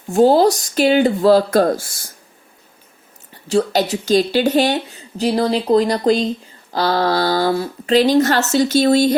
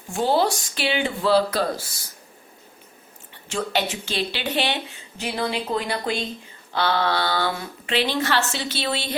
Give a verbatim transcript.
वो skilled workers जो educated हैं, जिन्होंने कोई ना कोई ट्रेनिंग हासिल की हुई है,